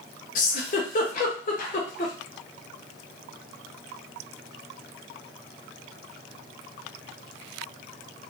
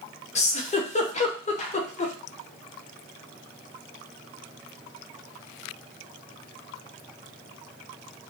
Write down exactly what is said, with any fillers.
(no speech)